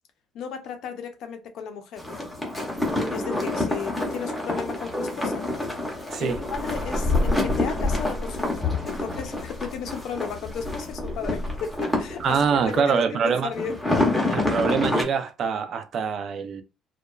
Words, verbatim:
No va a tratar directamente con la mujer. Es decir, si tú tienes un problema con tu esposa, Sí, tu padre es el que te ha casado con su mujer. Entonces, si tú tienes un problema con tu esposa, es su padre. Así que ah, te claro, tienes el que pensar problema, bien. el problema llega hasta, hasta el